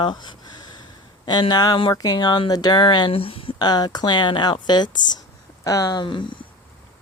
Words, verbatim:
And now I'm working on the Duran uh, clan outfits. Um,